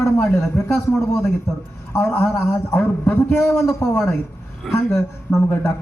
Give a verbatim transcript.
ಮಾಡಲಿಲ್ಲ, ವಿಕಾಸ ಮಾಡ್ಬೋದಾಗಿತ್ತು. ಅವ್ರು ಅವ್ರ ಅವ್ರ ಬದುಕೇ ಒಂದು ಪವಾಡ ಆಗಿತ್ತು. ಹಂಗೆ ನಮ್ಗೆ ಡಾಕ್ಟರ್